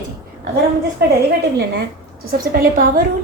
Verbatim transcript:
अगर हम मुझे इसका डेरिवेटिव लेना है तो सबसे पहले पावर रूल,